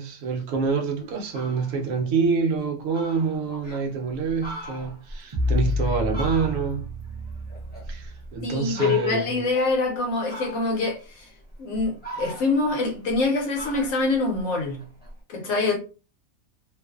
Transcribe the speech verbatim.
Es el comedor de tu casa, donde estás tranquilo, cómodo, nadie te molesta, tenés todo a la mano. Entonces... Sí, pero igual la idea era como, es que como que mm, fuimos, el- tenía que hacerse un examen en un mall, ¿cachai?